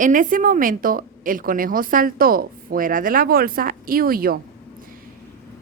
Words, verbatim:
En ese momento, el conejo saltó fuera de la bolsa y huyó.